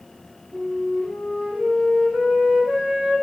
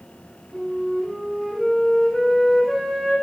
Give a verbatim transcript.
(no speech)